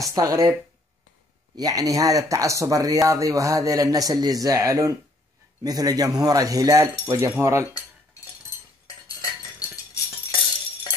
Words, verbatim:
استغرب يعني هذا التعصب الرياضي وهذا الناس اللي يتزاعلون مثل جمهور الهلال وجمهور